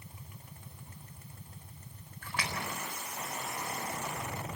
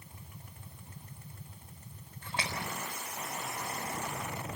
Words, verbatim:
(no speech)